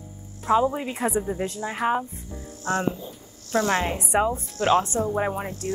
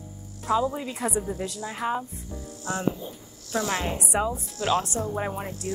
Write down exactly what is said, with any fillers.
Probably because of the vision I have um, for myself, but also what I want to do